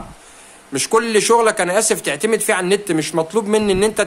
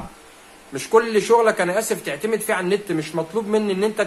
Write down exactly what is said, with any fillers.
مش كل شغلك انا اسف تعتمد فيه على النت. مش مطلوب مني ان انت